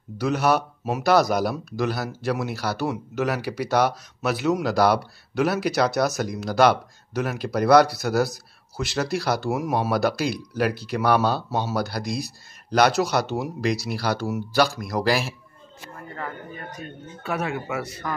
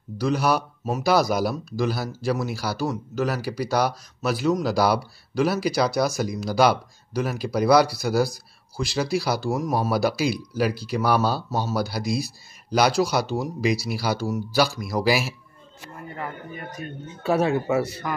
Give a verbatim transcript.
दुल्हा मुमताज़ आलम, दुल्हन जमुनी खातून, दुल्हन के पिता मजलूम नदाब, दुल्हन के चाचा सलीम नदाब, दुल्हन के परिवार के सदस्य खुशरती खातून मोहम्मद अकील, लड़की के मामा मोहम्मद हदीस, लाचो खातून, बेचनी खातून जख्मी हो गए हैं। काधा के पास